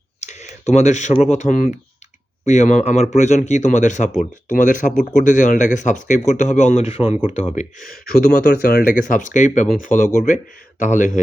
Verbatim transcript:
তোমাদের সর্বপ্রথম আমার প্রয়োজন কি? তোমাদের সাপোর্ট। তোমাদের সাপোর্ট করতে চ্যানেলটাকে সাবস্ক্রাইব করতে হবে, অল নোটিফিকেশন অন করতে হবে। শুধুমাত্র চ্যানেলটাকে সাবস্ক্রাইব এবং ফলো করবে, তাহলেই হয়ে